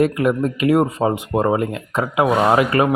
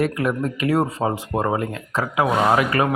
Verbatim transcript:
லேக்லேருந்து Kiliyur falls போகிற வழிங்க. கரெக்டாக ஒரு அரை கிலோமீட்டர்